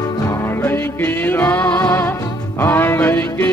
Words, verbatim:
அழைக்கிறார் அழைக்கிறார்